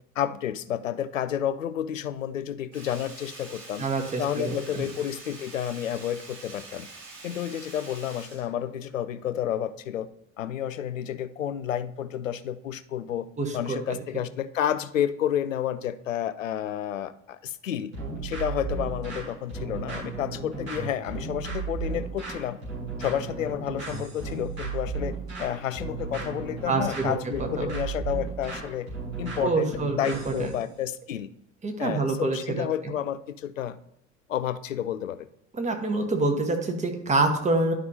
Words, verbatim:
Updates বা তাদের কাজের অগ্রগতি সম্বন্ধে যদি একটু জানার চেষ্টা করতাম, জানার চেষ্টা তাহলে হয়তো করতেন। এই পরিস্থিতিটা আমি এভয়েড করতে পারতাম। কিন্তু ওই যে যেটা বললাম আসলে আমারও কিছুটা অভিজ্ঞতার অভাব ছিল। আমিও আসলে নিজেকে কোন লাইন পর্যন্ত আসলে পুশ করব, পুশ মানুষের কাছ করবেন থেকে ঠিক। আসলে কাজ বের করে নেওয়ার যে একটা আ আ স্কিল সেটা হয়তোবা আমার মধ্যে তখন ছিল না। আমি কাজ করতে গিয়ে হ্যাঁ, আমি সবার সাথে কোঅর্ডিনেট করছিলাম। সবার সাথেই আমার ভালো সম্পর্ক ছিল। কিন্তু আসলে আ হাসি মুখে কথা বললেই তো আর না, হাসি কাজ মুখে বের কথা করে নিয়ে বলে। আসাটাও একটা আসলে ইম্পোর্টেন্ট কৌশল দায়িত্ব ইম্পোর্টেন্ট। বা একটা স্কিল। এটা হ্যাঁ, ভালো সো বলেছেন সেটা আপনি। হয়তোবা আমার কিছুটা অভাব ছিল বলতে পারেন। মানে আপনি মূলত বলতে চাচ্ছেন যে কাজ করানোর